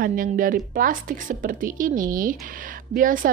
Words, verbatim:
yang dari plastik seperti ini biasanya